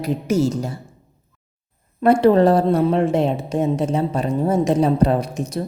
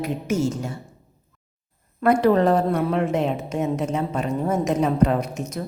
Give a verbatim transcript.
കിട്ടിയില്ല. മറ്റുള്ളവർ നമ്മളുടെ അടുത്ത് എന്തെല്ലാം പറഞ്ഞു, എന്തെല്ലാം പ്രവർത്തിച്ചു